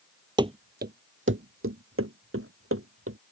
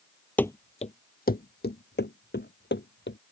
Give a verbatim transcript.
(no speech)